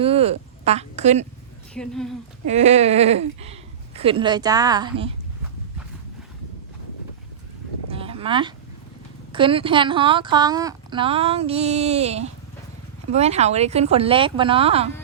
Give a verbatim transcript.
คือปะขึ้นขึ้นเออขึ้นเลยจ้านี่นี่มาขึ้นเฮือนหอของน้องดีบ่แม่นเฮาก็ได้ขึ้นคนแรกบ่เนาะ